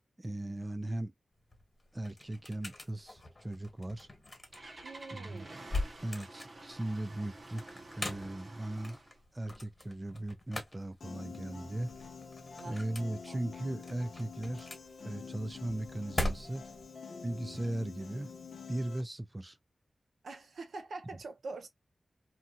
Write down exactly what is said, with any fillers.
Ee, yani hem erkek hem kız çocuk var. Evet, şimdi büyüttük. Ee, bana erkek çocuğu büyütmek daha kolay geldi. Ee, çünkü erkekler e, çalışma mekanizması bilgisayar gibi bir ve sıfır. Çok doğru.